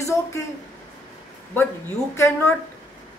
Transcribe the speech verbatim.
is okay, but you cannot